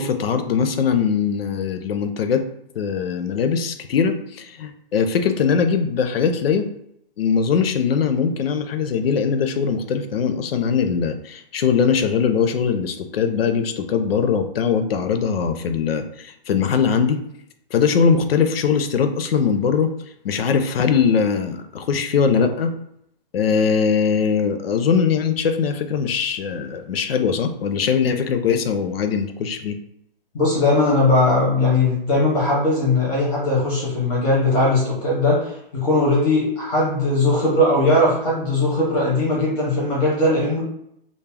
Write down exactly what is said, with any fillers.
شُفت عرض مثلًا لمنتجات ملابس كتيرة، آآ فكرة إن أنا أجيب حاجات ليّا، ما أظنش إن أنا ممكن أعمل حاجة زي دي، لإن ده شغل مختلف تمامًا أصلًا عن ال الشغل اللي أنا شغّاله، اللي هو شغل الإستوكات بقى، أجيب إستوكات برّه وبتاع وأبدأ أعرضها في ال في المحل عندي، فده شغل مختلف وشغل استيراد أصلًا من برّه، مش عارف هل أخُش فيه والّا لأ. آآ أظن يعني أنت شايف إن هي فكرة مش مش حلوة صح؟ والّا شايف إن هي فكرة كويسة وعادي نخش فيها؟ بُص، دايمًا أنا ب يعني دايمًا باحبّذ إن أي حد هيخش في المجال بتاع الاستوكات ده، يكون already حد ذو خبرة أو يعرف حد ذو خبرة قديمة جدًا في المجال ده، لإنه